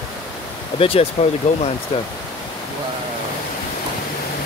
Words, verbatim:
I bet you that's part of the Goemon stuff. Wow.